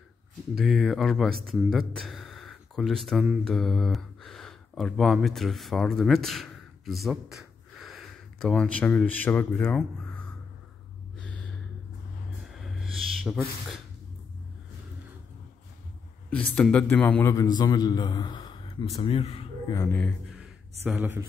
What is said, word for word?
دي أربع ستاندات، كل ستاند أربعة متر في عرض متر بالظبط، طبعا شامل الشبك بتاعه. الشبك الستاندات دي معمولة بنظام المسامير، يعني سهلة في